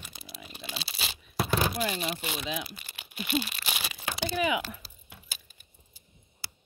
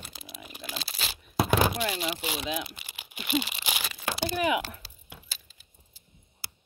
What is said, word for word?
I ain't gonna, I ain't gonna fool with that. Check it out.